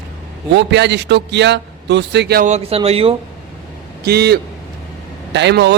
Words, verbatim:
वो प्याज स्टॉक किया तो उससे क्या हुआ किसान भाइयों कि टाइम ओवर